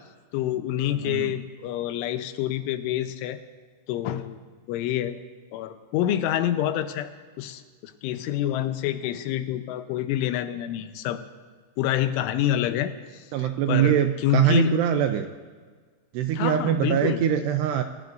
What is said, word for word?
तो उन्हीं के हम्म। लाइफ स्टोरी पे बेस्ड है, तो वही है। और वो भी कहानी बहुत अच्छा है। उस, उस केसरी वन से केसरी टू का कोई भी लेना देना नहीं है, सब पूरा ही कहानी अलग है। तो मतलब ये कहानी पूरा अलग है, जैसे कि हाँ, आपने बताया कि हाँ